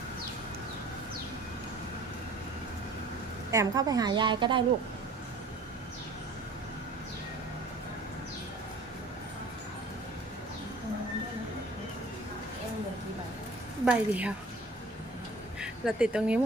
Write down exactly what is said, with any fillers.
แอมเข้าไปหายายก็ได้ลูกใบเดียวเราติดตรงนี้